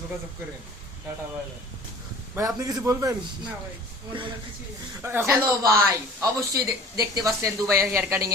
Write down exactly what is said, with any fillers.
যোগাযোগ করেন। Tata bye bye. ভাই আপনি কিছু বলবেন? না ভাই, আমার বলার কিছু নেই। হ্যালো ভাই, অবশ্যই দেখতে পাচ্ছেন দুবাই হেয়ার কাটিং